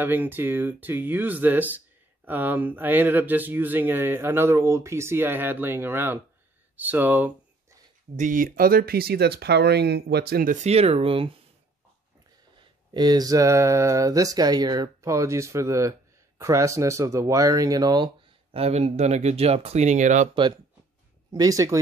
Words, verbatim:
having to to use this, um, I ended up just using a another old P C I had laying around. So the other P C that's powering what's in the theater room is uh, this guy here. Apologies for the crassness of the wiring and all. I haven't done a good job cleaning it up, but basically